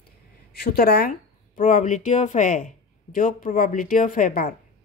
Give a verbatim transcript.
সুতরাং probability of A যোগ probability of A bar